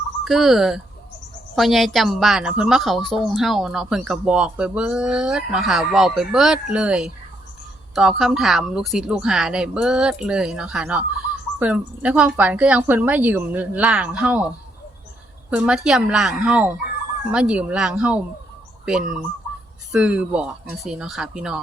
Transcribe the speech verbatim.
คือพอใหญ่จำบ้านนะเพิ่นมาเขาส่งเฮาเนาะเพิ่นก็บอกไปเบิดเนาะค่ะเว้าไปเบิดเลยตอบคำถามลูกศิษย์ลูกหาได้เบิดเลยเนาะค่ะเนาะเพิ่นในความฝันก็ยังเพิ่นมายืมร่างเฮาเพิ่นมาเทียมร่างเฮามายืมร่างเฮาเป็นสื่อบอกจังซี่เนาะค่ะพี่น้อง